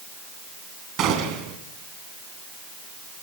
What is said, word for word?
(no speech)